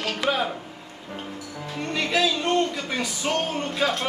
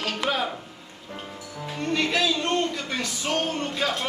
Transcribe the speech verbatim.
Contrário. Ninguém nunca pensou no que a